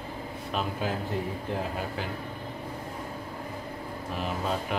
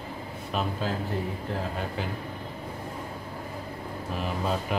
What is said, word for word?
sometimes it uh, happen uh, but